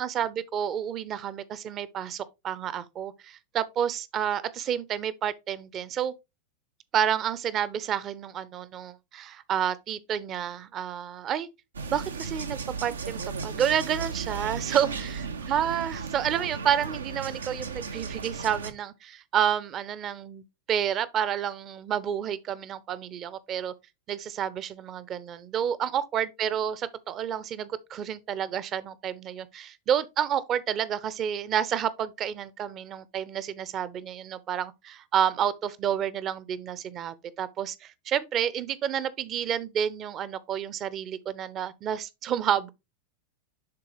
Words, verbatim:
Ang sabi ko, uuwi na kami kasi may pasok pa nga ako. Tapos, ah, at the same time may part-time din. So, parang ang sinabi sa'kin nung ano, nung, ah, tito niya, ah, "Ay, bakit kasi nagpa-part-time ka pa?" Gumaganon siya. So, ah, so alam mo yun, parang hindi naman ikaw yung nagbibigay sa'min ng, um, ano, ng pera para lang mabuhay kami ng pamilya ko, pero nagsasabi siya ng mga gano'n. Though ang awkward, pero sa totoo lang sinagot ko rin talaga siya nung time na yun. Though ang awkward talaga kasi nasa hapagkainan kami nung time na sinasabi niya yun 'no, parang, um, out of nowhere na lang din na sinabi. Tapos siyempre hindi ko na napigilan din yung ano ko, yung sarili ko na na na sumab